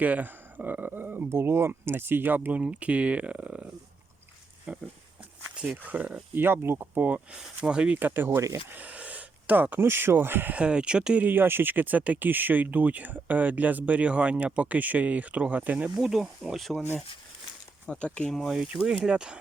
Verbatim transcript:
скільки було на цій яблуньки цих яблук по ваговій категорії. Так, ну що, чотири ящички це такі, що йдуть для зберігання, поки що я їх трогати не буду. Ось вони отакий мають вигляд.